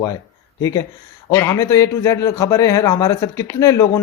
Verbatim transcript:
हुआ है, ठीक है। और हमें तो ए टू जेड खबरें हैं, हमारे साथ कितने लोगों